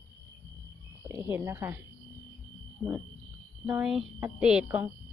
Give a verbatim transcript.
เห็นแล้วค่ะมืดน้อยอัปเดตของ